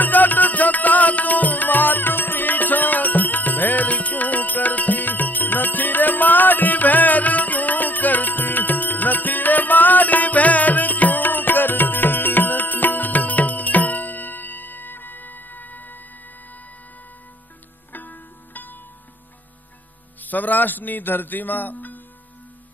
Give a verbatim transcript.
गढ़ छता तू मात पीछा भैर क्यों करती नथी रे मारी भैर क्यों करती नथी रे मारी भैर क्यों करती नथी। સૌરાષ્ટ્રની ધરતીમાં